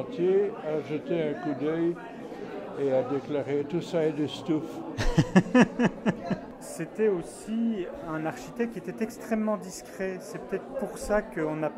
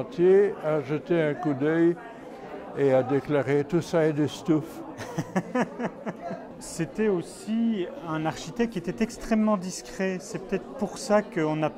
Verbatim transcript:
A jeté un coup d'œil et a déclaré tout ça est de stouffe. C'était aussi un architecte qui était extrêmement discret. C'est peut-être pour ça qu'on n'a